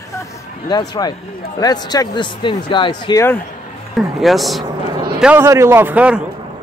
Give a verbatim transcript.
That's right. Let's check these things, guys, here. Yes. Tell her you love her.